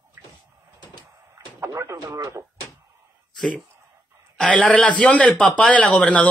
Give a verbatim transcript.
No te entendí eso. Sí. Eh, la relación del papá de la gobernadora.